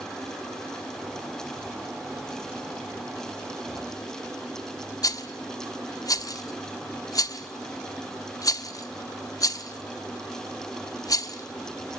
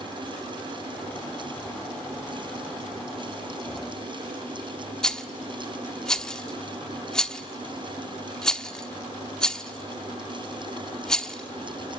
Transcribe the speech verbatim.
(no speech)